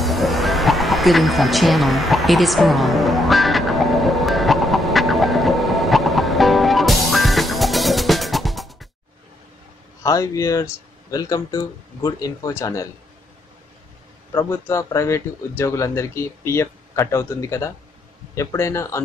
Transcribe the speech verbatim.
Good Info Channel, it is for all. Hi viewers, welcome to Good Info Channel. ప్రభుత్వ private ఉద్యోగులందరికీ PF cut అవుతుంది కదా. ఎప్పుడైనా